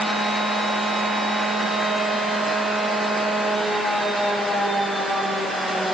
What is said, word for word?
(no speech)